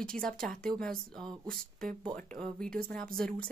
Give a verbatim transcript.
ये चीज़ आप चाहते हो मैं उस, उस पे वीडियोज़ में आप ज़रूर से